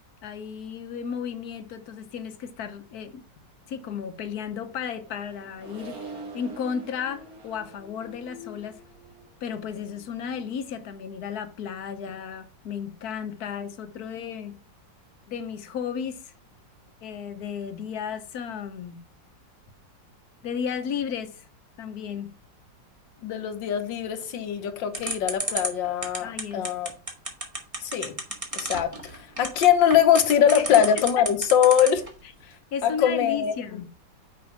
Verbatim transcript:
hay eh, movimiento, entonces tienes que estar, eh, sí, como peleando para, para ir en contra o a favor de las olas, pero pues eso es una delicia también ir a la playa, me encanta, es otro de, de mis hobbies eh, de días, am, de días libres también. De los días libres, sí, yo creo que ir a la playa, Ay, es, ah, sí, o sea, ¿a quién no le gusta ir a la playa a tomar el sol, es a una comer? delicia.